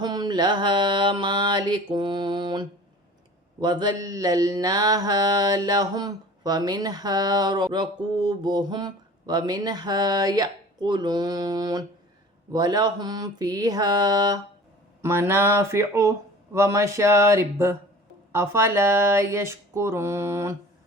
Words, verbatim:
هم لها مالكون وذللناها لهم فمنها ركوبهم ومنها يأكلون ولهم فيها منافع ومشارب أفلا يشكرون